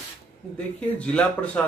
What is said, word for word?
देखिए, जिला प्रशासन